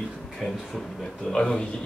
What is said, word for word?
Kent food better